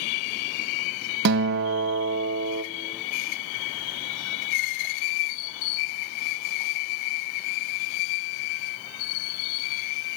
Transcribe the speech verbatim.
(no speech)